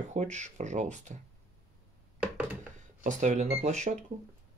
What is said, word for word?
Хочешь, пожалуйста. Поставили на площадку.